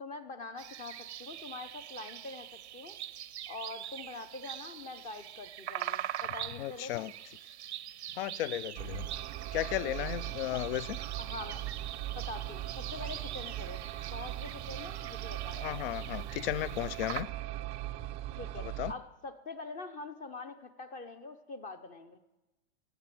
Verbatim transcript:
तो मैं बनाना सिखा सकती हूँ, तुम्हारे साथ लाइन पे रह सकती हूँ और तुम बनाते जाना, मैं गाइड करती जाऊँगी। बताओ ये अच्छा चलेगा? हाँ चलेगा चलेगा। क्या क्या लेना है आ, वैसे? हाँ बताती हूँ। सबसे पहले किचन में चलो, पहुँच गए किचन में? मुझे बताओ। हाँ हाँ हाँ किचन में पहुँच गया मैं। ठीक है, बताओ। अब सबसे पहले ना हम सामान इकट्ठा कर लेंगे, उसके बाद बनाएंगे।